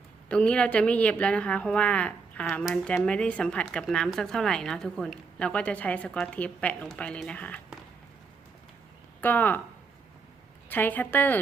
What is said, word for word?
ตรงนี้เราจะไม่เย็บแล้วนะคะเพราะว่าอ่ามันจะไม่ได้สัมผัสกับน้ำสักเท่าไหร่เนาะทุกคนเราก็จะใช้สกอตเทปแปะลงไปเลยนะคะก็ใช้คัตเตอร์